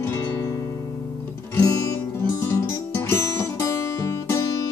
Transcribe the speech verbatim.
(no speech)